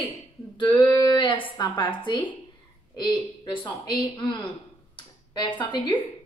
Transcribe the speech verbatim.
Deux S temps passé. Et le son est hum. Accent aigu.